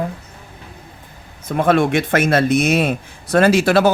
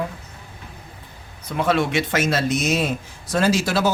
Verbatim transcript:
So makalugit finally. So nandito na po